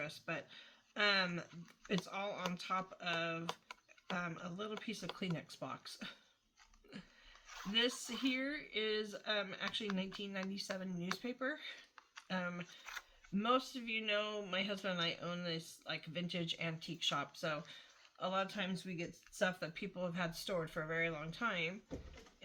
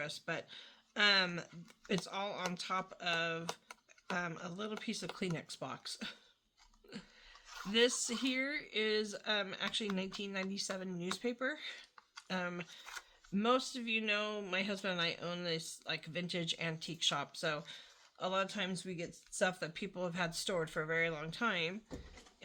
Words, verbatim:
but um, it's all on top of um, a little piece of Kleenex box. This here is um, actually nineteen ninety-seven newspaper. Um, most of you know my husband and I own this like vintage antique shop, so a lot of times we get stuff that people have had stored for a very long time.